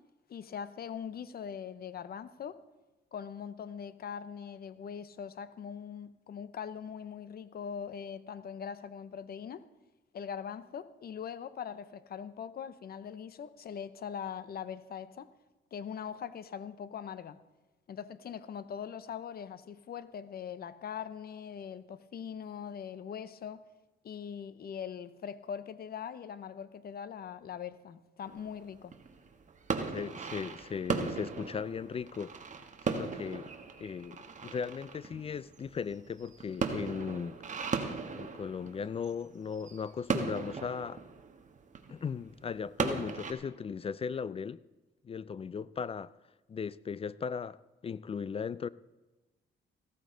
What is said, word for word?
y se hace un guiso de, de garbanzo con un montón de carne, de huesos, ¿sabes? Como un, como un caldo muy muy rico, eh, tanto en grasa como en proteína, el garbanzo, y luego para refrescar un poco al final del guiso se le echa la, la berza esta, que es una hoja que sabe un poco amarga. Entonces tienes como todos los sabores así fuertes de la carne, del tocino, del hueso y, y el frescor que te da y el amargor que te da la, la berza. Está muy rico. Se, se, se escucha bien rico, porque eh, realmente sí es diferente porque en, en Colombia no, no, no acostumbramos a, allá por lo mucho que se utiliza es el laurel y el tomillo para, de especias para incluirla dentro